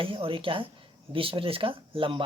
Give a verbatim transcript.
है और ये क्या है बीस मीटर इसका लंबा